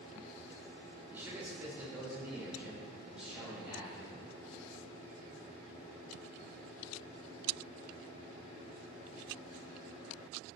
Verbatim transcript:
He shook his fist at those in the airship and shouted after them.